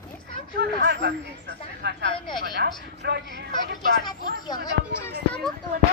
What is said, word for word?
هر وقت احساس خطر می‌کنم رایحه‌های بدبو از صدام